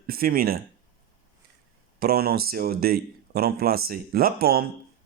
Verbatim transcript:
féminin. Prononcer ou de remplacer la pomme